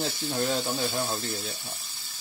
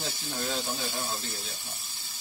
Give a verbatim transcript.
先去啦，等你香口啲嘅啫嚇。